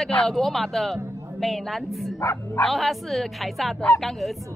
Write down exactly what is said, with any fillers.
那个罗马的美男子，然后他是凯撒的干儿子。